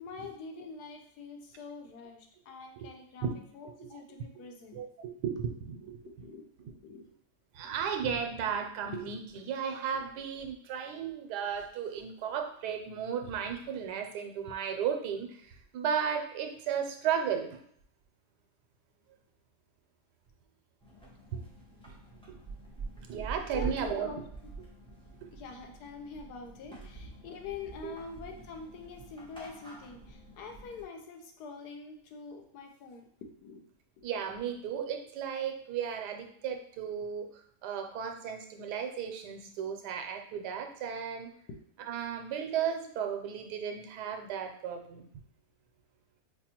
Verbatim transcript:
My daily life feels so rushed, and calligraphy forces you to be present. I get that completely. I have been trying uh, to incorporate more mindfulness into my routine, but it's a struggle. Yeah, tell Tell me me about. about Yeah, tell me about it. Even uh, with something as simple as eating, I find myself scrolling through my phone. Yeah, me too. It's like we are addicted to uh, constant stimulations, those are aqueducts, and uh, builders probably didn't have that problem.